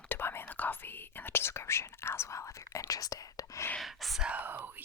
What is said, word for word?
to buy me the coffee in the description as well if you're interested. So